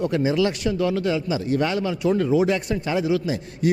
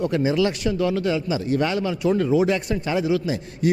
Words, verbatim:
ఒక నిర్లక్ష్యం ధోరణితో వెళ్తున్నారు. ఈవేళ మనం చూడండి, రోడ్ యాక్సిడెంట్ చాలా జరుగుతున్నాయి. ఈ